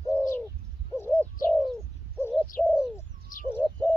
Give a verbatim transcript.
(no speech)